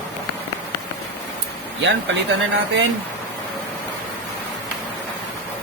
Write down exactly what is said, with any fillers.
Yan, palitan na natin.